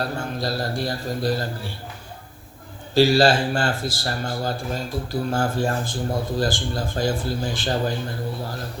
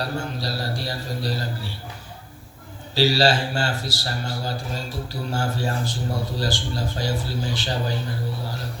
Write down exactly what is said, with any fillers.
Mang jaladian fende lagi. Lillahi ma fis samawati wa in tubdu ma fi anfusikum aw tu'yasuna fa yaflimu ma yasha wa innahu ala